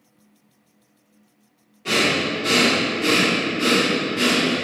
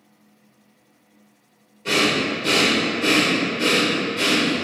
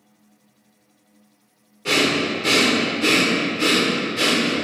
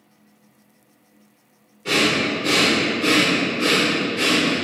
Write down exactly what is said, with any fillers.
(no speech)